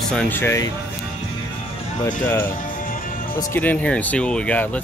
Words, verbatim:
sunshade. But uh, let's get in here and see what we got. Let's